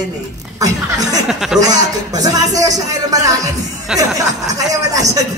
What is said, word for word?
Ay, romantic pala. Sumasaya siya kay romantic. Kaya wala siya.